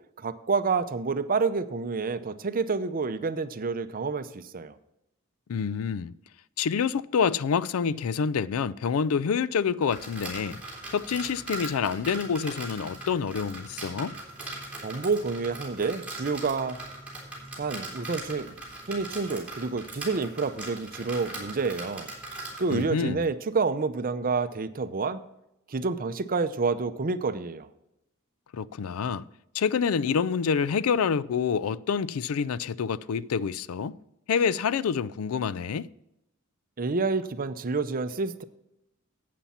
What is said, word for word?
각 과가 정보를 빠르게 공유해 더 체계적이고 일관된 진료를 경험할 수 있어요. 음, 진료 속도와 정확성이 개선되면 병원도 효율적일 것 같은데, 협진 시스템이 잘 안 되는 곳에서는 어떤 어려움이 있어? 정보 공유의 한계, 진료가 간 우선순위 순위 충돌, 그리고 기술 인프라 부족이 주로 문제예요. 또 음, 의료진의 추가 업무 부담과 데이터 보안, 기존 방식과의 조화도 고민거리예요. 그렇구나. 최근에는 이런 문제를 해결하려고 어떤 기술이나 제도가 도입되고 있어? 해외 사례도 좀 궁금하네. 에이아이 기반 진료 지원 시스템,